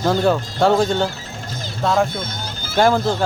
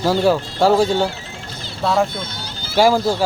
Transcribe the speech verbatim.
नांदगाव तालुका जिल्हा धाराशिव. काय म्हणतो